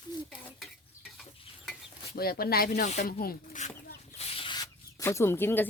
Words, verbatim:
บ่อยากปานใดพี่น้องตำหุ่มผสมกินกัน